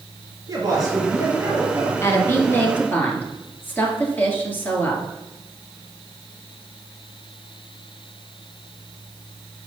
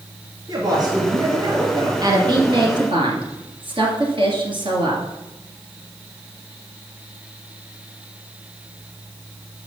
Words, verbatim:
Add a beaten egg to bind. Stuff the fish and sew up.